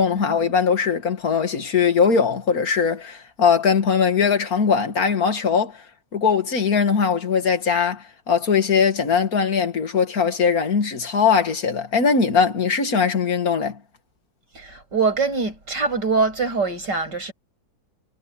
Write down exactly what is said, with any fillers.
的话，我一般都是跟朋友一起去游泳，或者是呃跟朋友们约个场馆打羽毛球。如果我自己一个人的话，我就会在家呃做一些简单的锻炼，比如说跳一些燃脂操啊这些的。哎，那你呢？你是喜欢什么运动嘞？我跟你差不多，最后一项就是